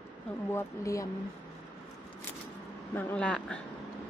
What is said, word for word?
หมักบวบเหลี่ยมหมักละ